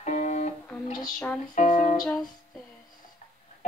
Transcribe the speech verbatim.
I'm just trying to see some justice.